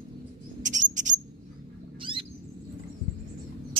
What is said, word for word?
(no speech)